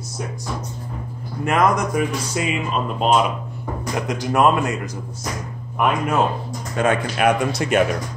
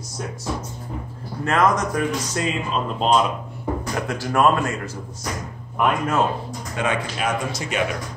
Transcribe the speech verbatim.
six. Now that they're the same on the bottom, that the denominators are the same, I know that I can add them together